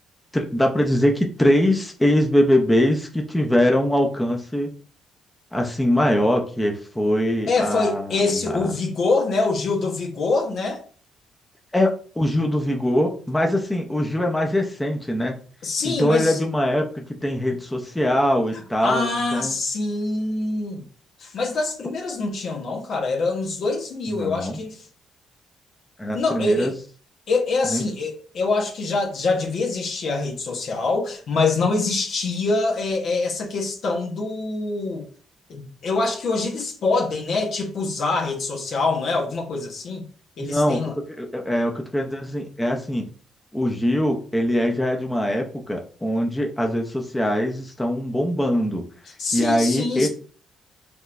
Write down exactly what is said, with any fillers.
Dá para dizer que três ex-B B Bs que tiveram um alcance assim maior, que foi É, foi a, esse, o a Vigor, né? O Gil do Vigor, né? é o Gil do Vigor, mas assim, o Gil é mais recente, né? Sim, Então ele é de mas. uma época que tem rede social e tal, Ah, então sim! Mas nas primeiras não tinham, não, cara. Era anos dois mil. Eu acho não, que. nas Não, é, primeiras é, é nem assim, é- eu acho que já, já devia existir a rede social, mas não existia é, é, essa questão do. Eu acho que hoje eles podem, né? Tipo, usar a rede social, não é? Alguma coisa assim. Eles Não, o têm que eu tô, lá. que- é, é o que eu tô querendo dizer assim, é assim, o Gil, ele é, já é de uma época onde as redes sociais estão bombando. E Sim, aí sim.